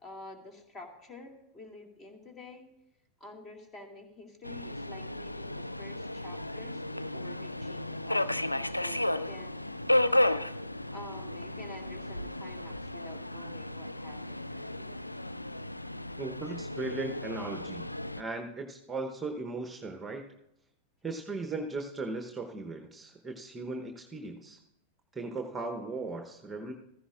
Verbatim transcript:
uh, the structure we live in today. Understanding history is like reading the first chapters before reaching the climax. So you estación can El Golf. um you can understand the climax without knowing what happened earlier. Oh, that's brilliant analogy. And it's also emotional, right? History isn't just a list of events, it's human experience. Think of how wars, revol-